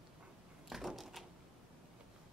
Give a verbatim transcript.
(no speech)